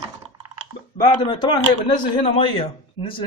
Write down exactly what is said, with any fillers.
بعد ما طبعا هيبقى نازل هنا ميه، نزل